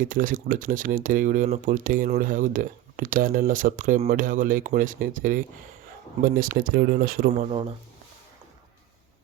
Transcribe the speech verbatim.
ತಿಳಿಸಿಕೊಡುತ್ತೇನೆ ಸ್ನೇಹಿತರೆ. ವಿಡಿಯೋನ ಪೂರ್ತಿಯಾಗಿ ನೋಡಿ ಹಾಗೂ ಚಾನೆಲ್ನ ಸಬ್ಸ್ಕ್ರೈಬ್ ಮಾಡಿ ಹಾಗೂ ಲೈಕ್ ಮಾಡಿ ಸ್ನೇಹಿತರೆ. ಬನ್ನಿ ಸ್ನೇಹಿತರೆ, ವಿಡಿಯೋನ ಶುರು ಮಾಡೋಣ.